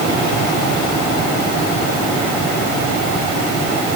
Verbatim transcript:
(no speech)